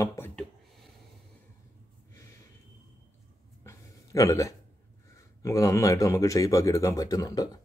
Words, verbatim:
പറ്റും. കണ്ടല്ലേ, നമുക്ക് നന്നായിട്ട് നമുക്ക് ഷേപ്പാക്കി എടുക്കാൻ പറ്റുന്നുണ്ട്.